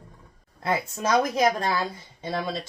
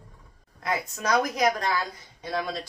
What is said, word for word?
Alright, so now we have it on, and I'm going to